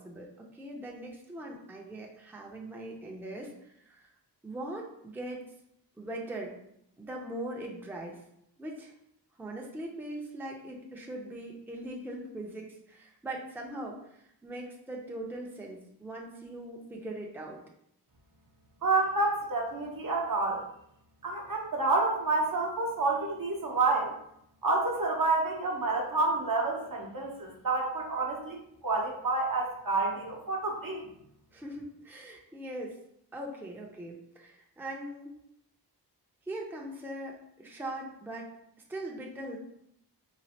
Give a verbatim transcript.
possible. Okay, the next one I get, have in my end is, what gets wetter the more it dries, which honestly feels like it should be illegal physics, but somehow makes the total sense once you figure it out. Well, that's definitely a call. I am proud of myself for solving these while also surviving a marathon level sentences that could honestly qualify as cardio for the brain. Yes, okay, okay. And here comes a short but still bitter